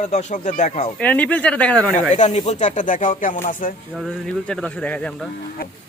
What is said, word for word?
দর্শকদের দেখাও, এটা নিপল চারটা দেখা যায় অনেক ভাই, এটা নিপল চারটা দেখাও কেমন আছে, নিপল চারটা দর্শক দেখা যায় আমরা।